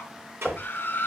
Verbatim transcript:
(no speech)